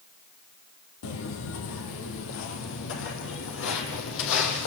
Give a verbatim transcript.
(no speech)